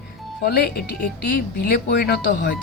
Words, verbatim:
ফলে এটি একটি বিলে পরিণত হয়।